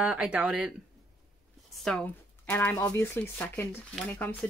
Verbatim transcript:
Uh, I doubt it. So, and I'm obviously second when it comes to